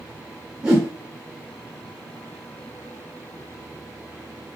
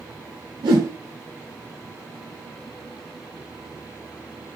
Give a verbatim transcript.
(no speech)